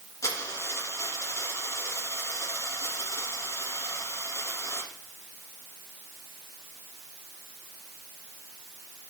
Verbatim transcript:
(no speech)